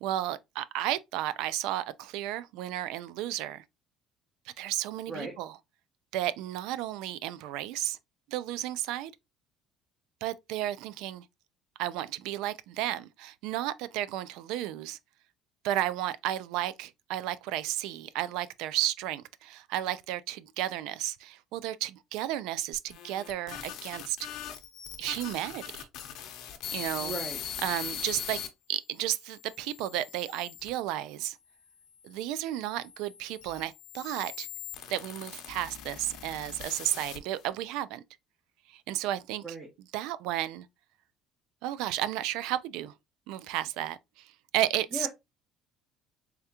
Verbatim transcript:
Well, I I thought I saw a clear winner and loser, but there's so many Right. people that not only embrace the losing side, but they're thinking, "I want to be like them." Not that they're going to lose, but I want I like I like what I see. I like their strength. I like their togetherness. Well, their togetherness is together against humanity. You know, Right. um, just like i- just the, the people that they idealize. These are not good people, and I thought that we moved past this as a society, but uh, we haven't. And so I think Right. that one, oh gosh, I'm not sure how we do move past that. Uh, Yeah. It's